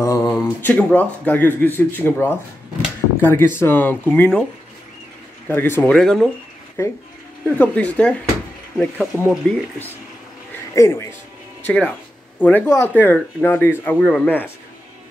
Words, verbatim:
Um, chicken broth. Gotta get, get some chicken broth. Gotta get some cumino. Gotta get some oregano. Okay. There's a couple things there. And a couple more beers. Anyways, check it out. When I go out there nowadays, I wear my mask.